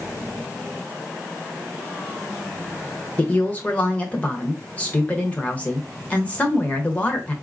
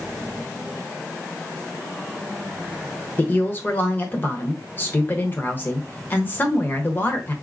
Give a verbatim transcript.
The eels were lying at the bottom, stupid and drowsy, and somewhere the water